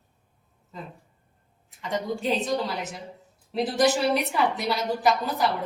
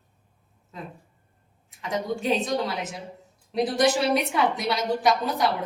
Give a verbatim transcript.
आता दूध घ्यायचं होतं मला याच्यात. मी दुधाशिवाय मीच खात नाही, मला दूध टाकूनच आवडतं.